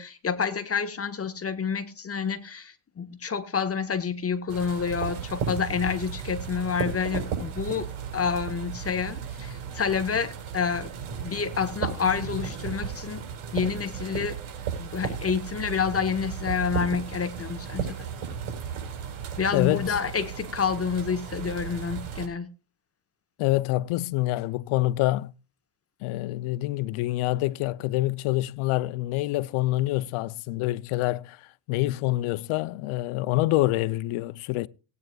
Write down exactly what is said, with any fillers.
Yapay zekayı şu an çalıştırabilmek için hani çok fazla mesela G P U kullanılıyor, çok fazla enerji tüketimi var ve hani bu um, şeye talebe uh, bir aslında arz oluşturmak için yeni nesilli eğitimle biraz daha yeni nesillere vermek gerekmiyor mu sence de? Biraz evet. Burada eksik kaldığımızı hissediyorum ben genel. Evet, haklısın yani bu konuda. e, dediğin gibi dünyadaki akademik çalışmalar neyle fonlanıyorsa, aslında ülkeler neyi fonluyorsa e, ona doğru evriliyor süreç.